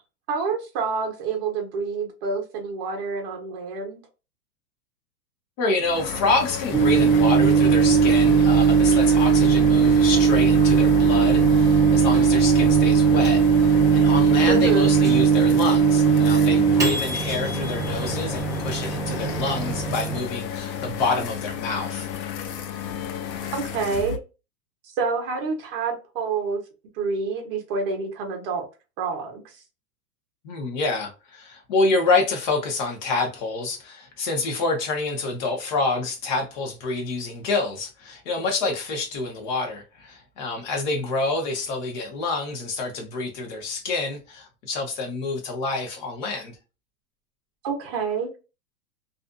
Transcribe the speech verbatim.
How are frogs able to breathe both in water and on land? Sure, you know, frogs can breathe in water through their skin. Uh, this lets oxygen move straight into their blood as long as their skin stays wet. And on land, they Mm-hmm. mostly use their lungs. Now, they breathe in air through their noses and push it into their lungs by moving the bottom of their mouth. Okay. So how do tadpoles breathe before they become adult frogs? Hmm, yeah. Well, you're right to focus on tadpoles, since before turning into adult frogs, tadpoles breathe using gills, you know, much like fish do in the water. Um, as they grow, they slowly get lungs and start to breathe through their skin, which helps them move to life on land. Okay.